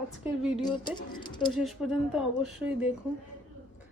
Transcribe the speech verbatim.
আজকের ভিডিওতে। তো শেষ পর্যন্ত অবশ্যই দেখুন।